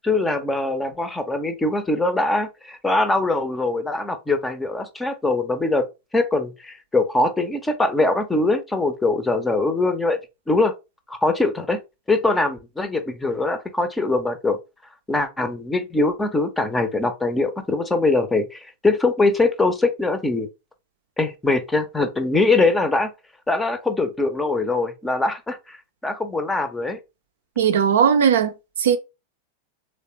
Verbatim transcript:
chứ làm ờ, làm khoa học, làm nghiên cứu các thứ nó đã nó đã đau đầu rồi, đã đọc nhiều tài liệu, đã stress rồi, mà bây giờ sếp còn kiểu khó tính, sếp vặn vẹo các thứ ấy, xong một kiểu dở dở ương ương như vậy, đúng là khó chịu thật đấy. Thế tôi làm doanh nghiệp bình thường nó đã thấy khó chịu rồi, mà kiểu làm nghiên cứu các thứ cả ngày phải đọc tài liệu các thứ, mà xong bây giờ phải tiếp xúc với sếp toxic nữa thì ê, mệt nha. Thật, nghĩ đến là đã đã đã không tưởng tượng nổi rồi, là đã đã không muốn làm rồi ấy. Thì đó nên là xin